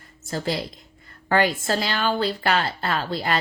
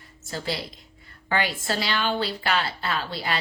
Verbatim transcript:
so big. All right, so now we've got, uh, we add